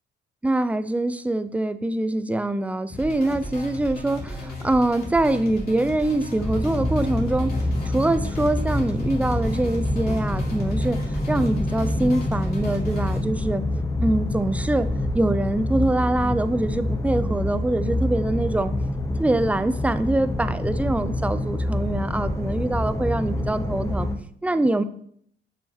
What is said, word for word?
那还真是，对，必须是这样的。所以那其实就是说，呃，在与别人一起合作的过程中，除了说像你遇到的这一些呀，可能是让你比较心烦的，对吧？就是，嗯，总是有人拖拖拉拉的，或者是不配合的，或者是特别的那种特别懒散、特别摆的这种小组成员啊，可能遇到了会让你比较头疼。那你有